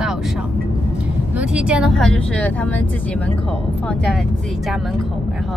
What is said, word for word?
道上。楼梯间的话，就是他们自己门口放在自己家门口，然后